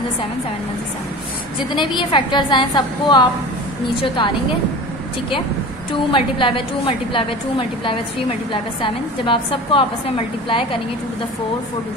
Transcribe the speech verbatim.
से seven, seven one से seven, जितने भी ये फैक्टर्स आए सबको आप नीचे उतारेंगे, ठीक है। To multiply by two multiply by two multiply by three multiply by seven, जब आप सबको आपस में मल्टीप्लाई करेंगे, to to the four, four to